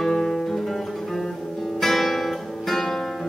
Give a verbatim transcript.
(no speech)